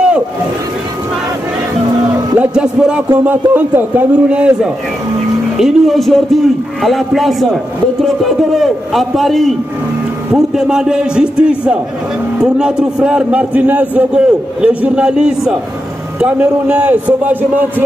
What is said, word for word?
La diaspora combattante camerounaise unie aujourd'hui à la place de Trocadéro à Paris pour demander justice pour notre frère Martinez Zogo, le journaliste camerounais sauvagement tué.